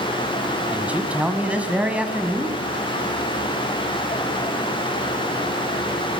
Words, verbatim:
Did you tell me this very afternoon?